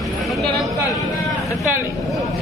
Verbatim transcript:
પંદર અડતાલીસ અડતાલીસ